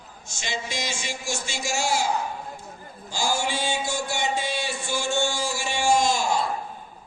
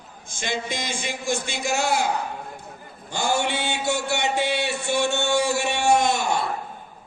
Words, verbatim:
शेट्टी सिंग कुस्ती करा. माऊली कोकाटे सोनू